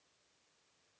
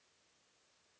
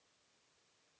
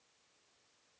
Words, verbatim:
(no speech)